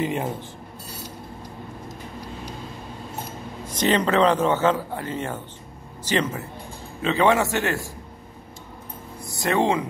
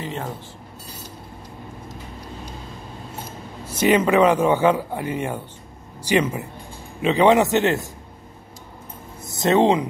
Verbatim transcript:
alineados. Siempre van a trabajar alineados. Siempre. Lo que van a hacer es, según